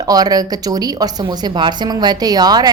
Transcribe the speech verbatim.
और कचौरी और समोसे बाहर से मंगवाए थे यार।